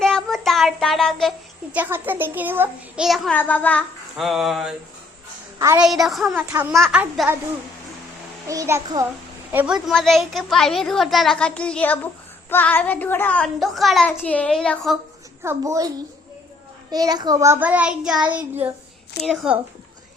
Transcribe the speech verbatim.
ঘুরতে যাবো, তার তার আগে নিচে ঘরটা দেখে নিবো। এই দেখো না বাবা, আর এই দেখো আমার ঠাম্মা আর দাদু। এই দেখো এবার তোমাদেরকে প্রাইভেট ঘরটা দেখাতে যাবো। প্রাইভেট ঘরে অন্ধকার আছে। এই দেখো সব বই। এই দেখো বাবা লাইট জ্বালিয়ে দিল। এই দেখো